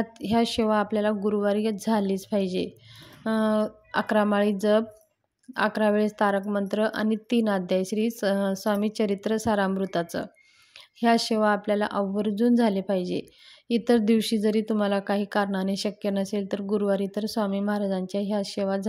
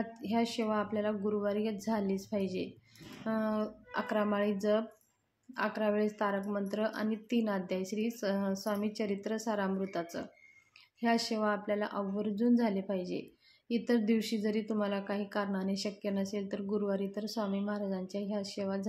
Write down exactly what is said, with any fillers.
ह्या सेवा आपल्याला गुरुवारी झालीच पाहिजे. अकरा माळी जप, अकरा वेळेस तारक मंत्र आणि तीन अध्याय श्री स्वामी चरित्र सारामृताचं, ह्या सेवा आपल्याला आवर्जून झाले पाहिजे. इतर दिवशी जरी तुम्हाला काही कारणाने शक्य नसेल तर गुरुवारी तर स्वामी महाराजांच्या ह्या सेवा